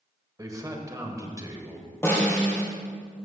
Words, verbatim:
They sat down to table.